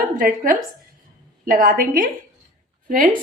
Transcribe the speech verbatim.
Bread crumbs लगा देंगे। Friends